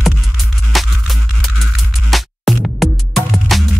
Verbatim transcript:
(no speech)